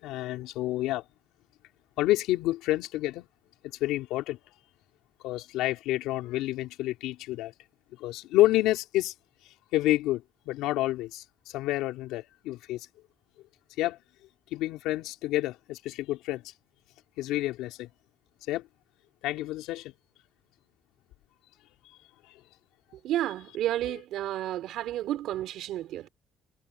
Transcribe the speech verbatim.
And so yeah, always keep good friends together. It's very important because life later on will eventually teach you that, because loneliness is a way good but not always, somewhere or another you will face it. So yep, keeping friends together, especially good friends, is really a blessing. So yep, thank you for the session. Yeah, really uh, having a good conversation with you.